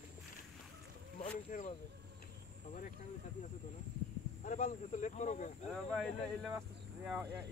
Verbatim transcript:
মানুষের মাঝে আবার একটা সাথী আছে তো না আরে ভালো তো লেট করো কে ভাই এলে এলে